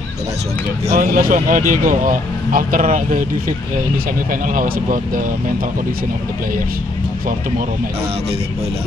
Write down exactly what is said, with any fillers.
The last one. Oh, the last one, uh, Diego. Uh, after the defeat uh, in the semi-final, how about the mental condition of the players for tomorrow night? Ah, okay, then,